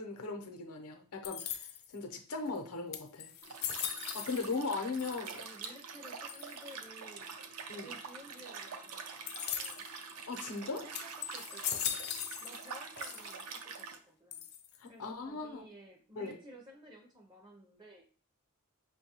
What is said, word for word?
그런 분위기는 아니야. 약간 진짜 직장마다 다른 것 같아. 아 근데 너무 아니면 아 진짜? 아, 물리치료 쌤들이 엄청 많았는데